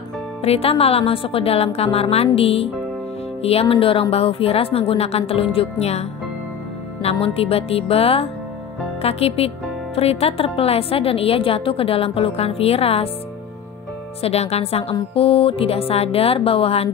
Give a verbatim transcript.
Rita malah masuk ke dalam kamar mandi. Ia mendorong bahu Firas menggunakan telunjuknya. Namun tiba-tiba kaki Rita terpeleset dan ia jatuh ke dalam pelukan Firas. Sedangkan sang empu tidak sadar bahwa